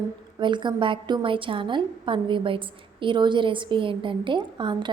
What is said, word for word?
Welcome back to my channel పన్వి bytes. ఈరోజు recipe ఏంటంటే ఆంధ్ర